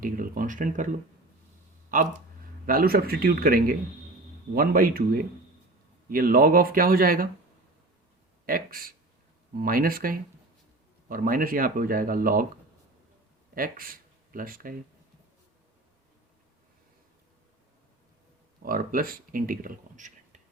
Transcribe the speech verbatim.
Integral constant कर लो। अब value substitute करेंगे, वन बाई टू ए, ये लॉग ऑफ क्या हो जाएगा, एक्स माइनस का ए, और माइनस यहाँ पे हो जाएगा लॉग एक्स प्लस का ए, और प्लस इंटीग्रल कांस्टेंट।